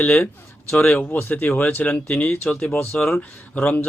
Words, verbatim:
চরে উপস্থিতি হয়েছিলেন তিনি। চলতি বছর রমজান